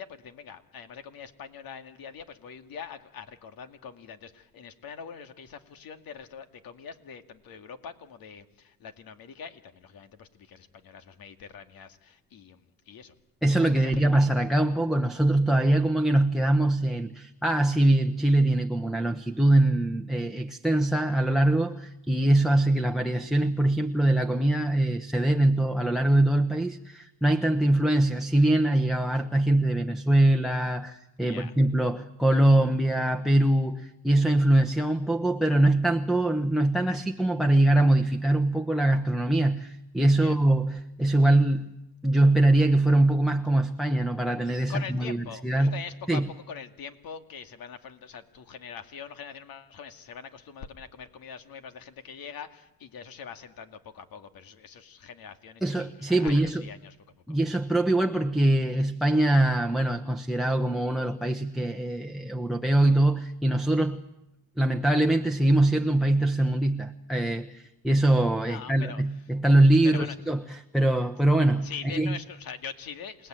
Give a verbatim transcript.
pues dicen, venga, además de comida española en el día a día, pues voy un día a, a recordar mi comida. Entonces, en España lo bueno es eso, que hay esa fusión de, de comidas de tanto de Europa como de Latinoamérica y también, lógicamente, pues típicas españolas, más mediterráneas y, y eso. Eso es lo que debería pasar acá un poco. Nosotros todavía como que nos quedamos en, ah, sí, Chile tiene como una longitud en, eh, extensa a lo largo y eso hace que las variaciones, por ejemplo, de la comida eh, se den en todo, a lo largo de todo el país. No hay tanta influencia, si bien ha llegado harta gente de Venezuela, eh, yeah. por ejemplo, Colombia, Perú, y eso ha influenciado un poco, pero no es tanto, no es tan así como para llegar a modificar un poco la gastronomía. Y eso, eso igual yo esperaría que fuera un poco más como España, ¿no? Para tener esa diversidad. Es poco sí. a poco con el tiempo que se van a, o sea, tu generación o generaciones más jóvenes se van acostumbrando también a comer comidas nuevas de gente que llega y ya eso se va asentando poco a poco, pero eso, eso es generaciones. Eso, sí, pues y eso, años, poco a poco. Y eso es propio igual porque España, bueno, es considerado como uno de los países que eh, europeos y todo, y nosotros lamentablemente seguimos siendo un país tercermundista. Eh, Y eso no, está, pero, está en los libros pero bueno, y todo. Pero, pero bueno. Sí, aquí... no es, o sea, yo Chile,